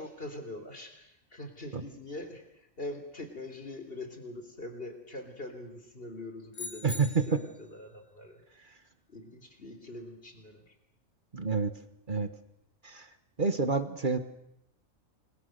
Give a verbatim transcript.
çok kazanıyorlar. Biz niye hem teknolojiyi üretmiyoruz hem de kendi kendimizi sınırlıyoruz burada diyorlar adamlar. İlginç bir ikilemin içindeler. Evet, evet. Neyse ben senin